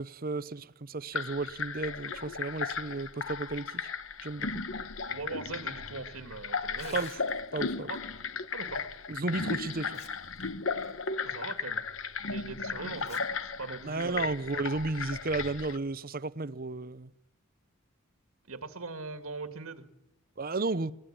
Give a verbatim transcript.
Feu, c'est des trucs comme ça, Fear the Walking Dead, tu vois, c'est vraiment les séries post-apocalyptiques. J'aime beaucoup. World War Z est du coup en film. Euh, pas ouf, pas ouf, pas ouf. Ah, zombies trop cheatés. Ça va quand même. Il y a des surveillants, tu vois. C'est pas bête. Ah non, gros, les zombies ils escaladent un mur de cent cinquante mètres, gros. Y'a pas ça dans, dans Walking Dead? Bah non, gros.